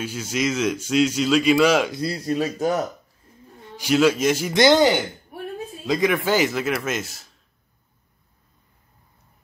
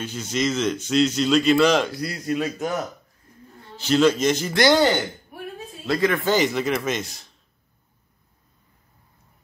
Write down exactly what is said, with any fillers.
She sees it. See, she looking up. See, she looked up. She looked. Yeah, she did. Look at her face. Look at her face.